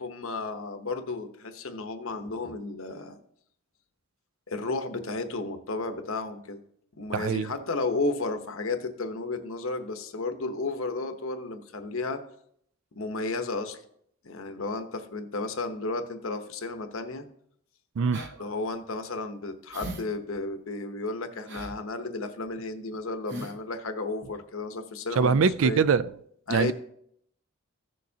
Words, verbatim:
هم برضو تحس ان هم عندهم ال- الروح بتاعتهم والطبع بتاعهم كده ده مميزين، حقيقي. حتى لو اوفر في حاجات انت من وجهة نظرك، بس برضو الاوفر دوت هو اللي مخليها مميزة اصلا. يعني لو انت في انت مثلا دلوقتي انت لو في سينما تانية، امم. لو هو انت مثلا بتحد بيقول لك احنا هنقلد الافلام الهندي مثلا لما يعمل لك حاجة اوفر كده مثلا في السينما شبه ميكي المصرية. كده اي يعني.